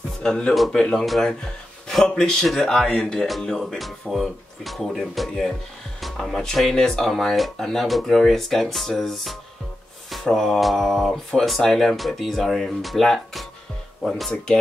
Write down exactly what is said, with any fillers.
a little bit long line. Probably should have ironed it a little bit before recording, but yeah. And my trainers are my Another Glorious Gangsters from Foot Asylum, but these are in black once again.